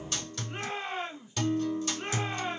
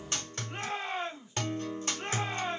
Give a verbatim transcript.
Lose! Lose!